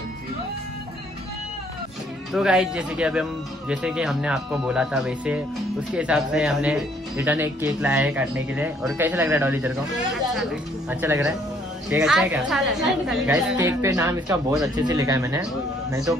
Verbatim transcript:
तो गाइस जैसे कि अभी हम जैसे कि हमने आपको बोला था वैसे उसके हिसाब से हमने रिटर्न एक केक लाया है काटने के लिए। और कैसा लग रहा है डॉली तेरे को? अच्छा लग रहा है? केक अच्छा है क्या? गाइस केक पे नाम इसका बहुत अच्छे से लिखा है मैंने, नहीं तो